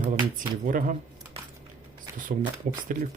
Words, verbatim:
Головні цілі ворога стосовно обстрілів